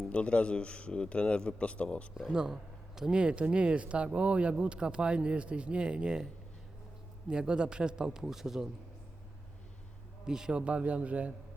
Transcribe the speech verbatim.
Od razu już trener wyprostował sprawę. No, to nie, to nie jest tak, o Jagódka, fajny jesteś, nie, nie. Jagoda przespał pół sezonu. I się obawiam, że